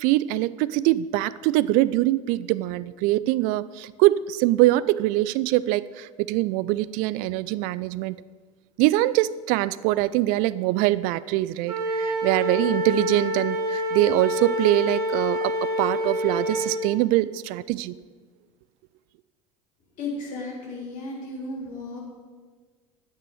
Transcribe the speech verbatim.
feed electricity back to the grid during peak demand, creating a good symbiotic relationship like between mobility and energy management. These aren't just transport, I think they are like mobile batteries, right? They are very intelligent and they also play like a, a, a part of larger sustainable strategy. Exactly, and you know what?